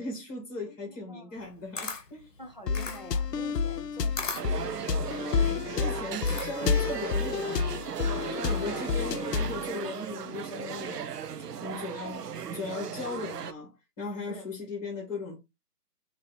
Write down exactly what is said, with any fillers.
数字还挺敏感的。那好厉害呀！你以前做什么？以前稍微做点那个，我们这边有人会做点那个，主要主要交流嘛，然后还要熟悉这边的各种